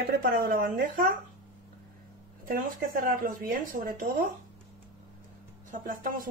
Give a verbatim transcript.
He preparado la bandeja. Tenemos que cerrarlos bien, sobre todo. Los aplastamos un